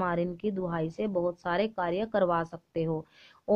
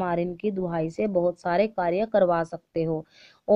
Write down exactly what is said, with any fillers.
Marin की दुहाई से बहुत सारे कार्य करवा सकते हो।